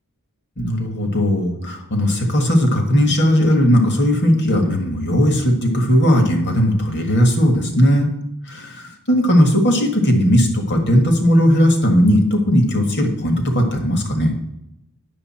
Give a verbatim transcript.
なるほど。あの、せかさず確認し始める、なんかそういう雰囲気やメモを用意するっていう工夫は現場でも取り入れやすそうですね。何かあの忙しい時にミスとか伝達漏れを減らすために特に気をつけるポイントとかってありますかね？